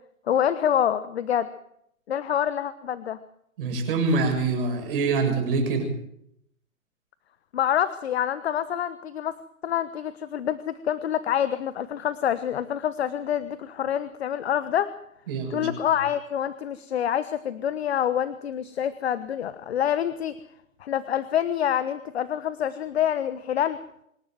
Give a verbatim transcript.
هو ايه الحوار بجد؟ ايه الحوار اللي هبل ده؟ مش فاهم يعني. ايه يعني؟ طب ليه كده؟ ما اعرفش. يعني انت مثلا تيجي مثلا تيجي تشوف البنت دي كام، تقول لك عادي احنا في ألفين وخمسة وعشرين ألفين وخمسة وعشرين ده يديك الحريه ان انت تعملي القرف ده. هي تقول لك اه مش عادي، هو انت مش عايشه في الدنيا؟ هو انت مش شايفه الدنيا؟ لا يا بنتي، احنا في ألفين، يعني انت في ألفين وخمسة وعشرين ده يعني الانحلال.